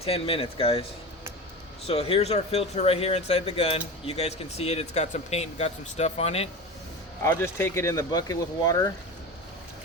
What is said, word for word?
ten minutes, guys. So here's our filter right here inside the gun. You guys can see it. It's got some paint, got some stuff on it. I'll just take it in the bucket with water.